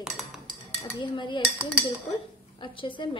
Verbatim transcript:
अब ये हमारी आइसक्रीम बिल्कुल अच्छे से